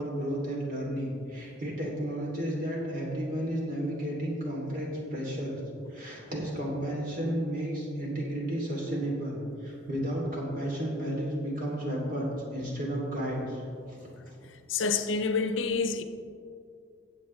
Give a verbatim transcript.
growth and learning. It acknowledges that everyone is navigating complex pressures. This compassion makes integrity sustainable. Without compassion, values becomes weapons instead of guides. Sustainability is